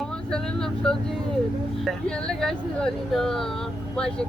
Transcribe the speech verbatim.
আমার ছেলের নাম সজিব। খেলে গাইছি জানি না, মাসে